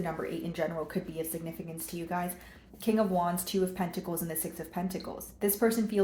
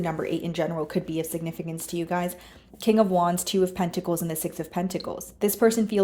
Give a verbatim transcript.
number eight in general could be of significance to you guys. King of Wands, Two of Pentacles, and the Six of Pentacles. This person feels